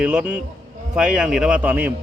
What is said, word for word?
รถไฟอย่างนี้แต่ว่าตอนนี้